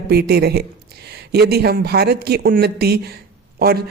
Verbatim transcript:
लपेटे रहे। यदि हम भारत की उन्नति और